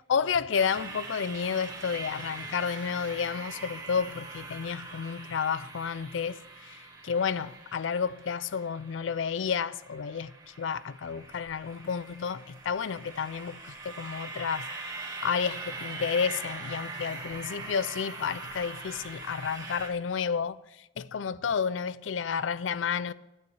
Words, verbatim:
Obvio que da un poco de miedo esto de arrancar de nuevo, digamos, sobre todo porque tenías como un trabajo antes que, bueno, a largo plazo vos no lo veías o veías que iba a caducar en algún punto. Está bueno que también buscaste como otras áreas que te interesen y aunque al principio sí parezca difícil arrancar de nuevo, es como todo, una vez que le agarras la mano